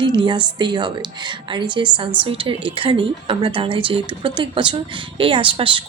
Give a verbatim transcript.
নিয়ে আসতেই হবে। আর এই যে সানসুইটের এখানেই আমরা দাঁড়াই, যেহেতু প্রত্যেক বছর এই আশপাশ